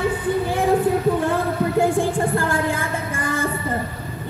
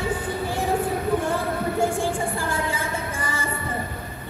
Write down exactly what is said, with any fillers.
Dinheiro circulando porque a gente assalariada gasta.